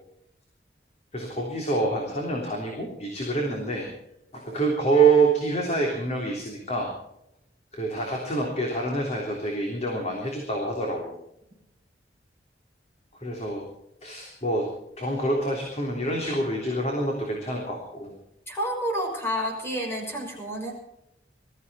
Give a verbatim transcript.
그래서 거기서 한 삼 년 다니고 이직을 했는데 그 거기 회사에 경력이 있으니까 그 다 같은 업계 다른 회사에서 되게 인정을 많이 해줬다고 하더라고. 그래서 뭐 정 그렇다 싶으면 이런 식으로 이직을 하는 것도 괜찮을 것 같고. 처음으로 가기에는 참 좋은 회-